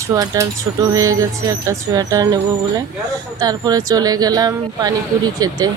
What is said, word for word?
Sweater ছোট হয়ে গেছে, একটা সোয়েটার নেব বলে। তারপরে চলে গেলাম পানিপুরি খেতে।